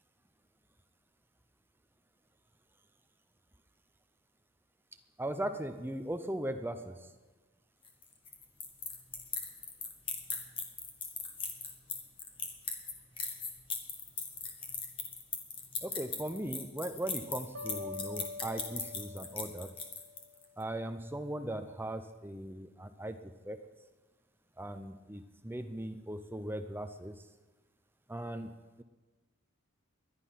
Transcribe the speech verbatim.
I was asking, you also wear glasses. Okay, for me, when, when it comes to you know eye issues and all that, I am someone that has a an eye defect, and it's made me also wear glasses. And